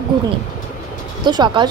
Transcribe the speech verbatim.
ঘুগনি। তো সকাল